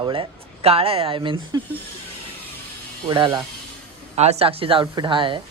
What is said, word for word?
आवळ्या काळा आहे I mean उडाला. आज साक्षीचा आउटफिट हा आहे